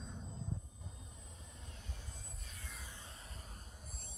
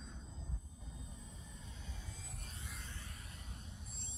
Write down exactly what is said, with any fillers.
(no speech)